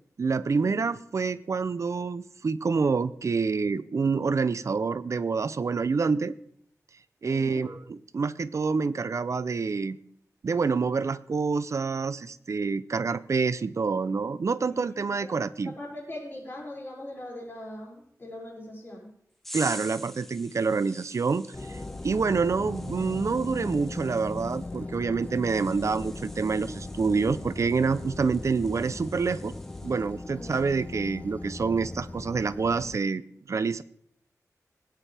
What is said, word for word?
La primera fue cuando fui como que un organizador de bodas, o bueno, ayudante. Eh, Más que todo me encargaba de, de, bueno, mover las cosas, este, cargar peso y todo, ¿no? No tanto el tema La decorativo. parte técnica, no digamos de la, de la, de la organización. Claro, la parte técnica de la organización. Y bueno, no, no duré mucho, la verdad, porque obviamente me demandaba mucho el tema de los estudios, porque eran justamente en lugares súper lejos. Bueno, usted sabe de que lo que son estas cosas de las bodas se realizan